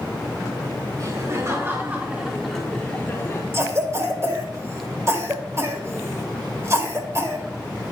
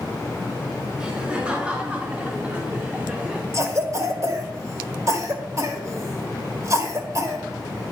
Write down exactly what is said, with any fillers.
(no speech)